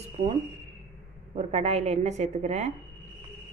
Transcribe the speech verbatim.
Spoon ஒரு கடாயில் எண்ணெய் சேர்த்துக்கிறேன்.